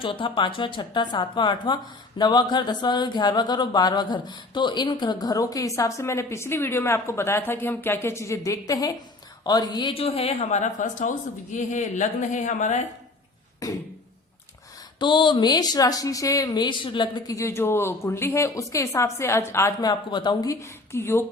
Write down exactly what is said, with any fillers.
चौथा, पांचवा, छठा, सातवां, आठवां, नौवां घर, दसवां घर, ग्यारहवां घर और बारहवां घर। तो इन घरों के हिसाब से मैंने पिछली वीडियो में आपको बताया था कि हम क्या क्या चीजें देखते हैं। और ये जो है हमारा फर्स्ट हाउस, ये है लग्न है हमारा। तो मेष राशि से, मेष लग्न की जो जो कुंडली है उसके हिसाब से आज आज मैं आपको बताऊंगी कि योग